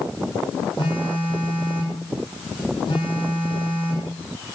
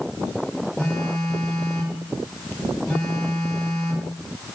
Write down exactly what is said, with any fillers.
(no speech)